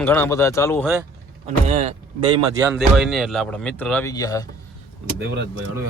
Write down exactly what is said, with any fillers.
ઘણા બધા ચાલુ છે અને બેમાં ધ્યાન દેવાય નહીં એટલે આપણા મિત્ર આવી ગયા છે દેવરાજભાઈ હળવે